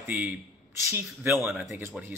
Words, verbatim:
the chief villain, I think is what he's